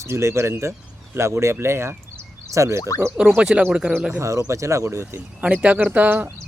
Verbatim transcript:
जुलैपर्यंत लागवडी आपल्या ह्या चालू येतात. रोपाची लागवड करावी लागेल. हां, रोपाच्या लागवडी होतील. आणि त्याकरता